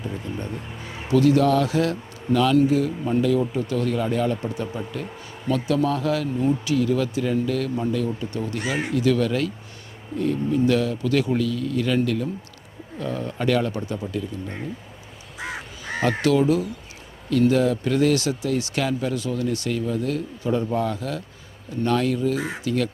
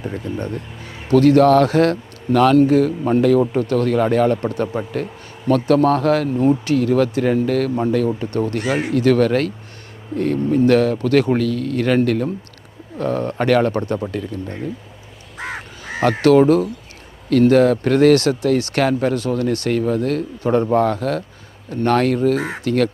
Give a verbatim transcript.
இருக்கின்றது. புதிதாக நான்கு மண்டையோட்டு தொகுதிகள் அடையாளப்படுத்தப்பட்டு மொத்தமாக நூற்றி இருபத்தி ரெண்டு மண்டையோட்டு தொகுதிகள் இதுவரை இந்த புதைகுழி இரண்டிலும் அடையாளப்படுத்தப்பட்டிருக்கின்றது. அத்தோடு இந்த பிரதேசத்தை ஸ்கேன் பரிசோதனை செய்வது தொடர்பாக ஞாயிறு திங்க